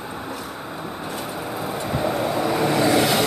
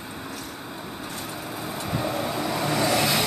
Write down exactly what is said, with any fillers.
(no speech)